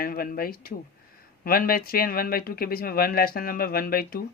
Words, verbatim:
and one by two, one by three and one by two के बीच में one rational number one by two